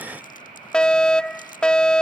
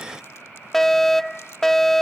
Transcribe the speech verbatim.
(no speech)